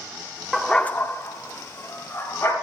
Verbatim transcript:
(no speech)